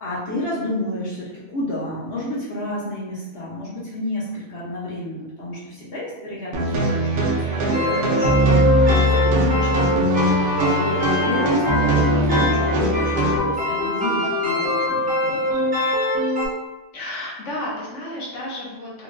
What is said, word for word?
А ты раздумываешь всё-таки куда? Может быть, в разные места, может быть, в несколько одновременно, потому что всегда есть вероятность того, что ты сначала задумаешь что-то, и вероятность того, что возможно ты что-то связанное с денежной работой, например. Да, ты знаешь, даже вот